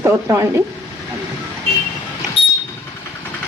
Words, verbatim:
స్తోత్రం అండి.